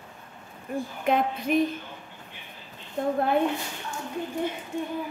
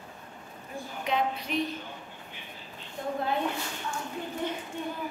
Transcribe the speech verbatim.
कैप्री। तो गाइस आगे देखते हैं।